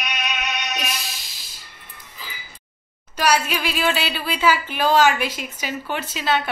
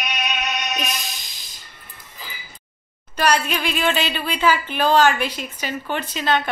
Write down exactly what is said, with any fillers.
তো আজকে ভিডিওটা এইটুকুই থাকলো, আর বেশি এক্সটেন্ড করছি না।